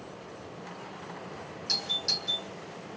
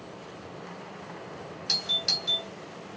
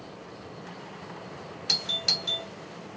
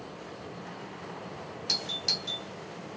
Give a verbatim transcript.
(no speech)